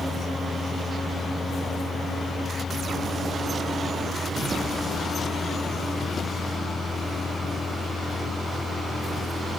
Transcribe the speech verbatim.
(no speech)